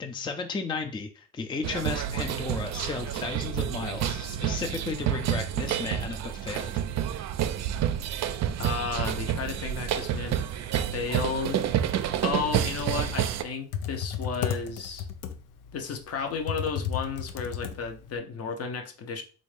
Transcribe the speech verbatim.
In seventeen ninety, the H M S Pandora sailed thousands of miles, specifically to bring back this man, but failed. Ah, uh, they tried to bring back this man, but failed. Oh, you know what? I think this was... This is probably one of those ones where it was like the, the Northern Expedition.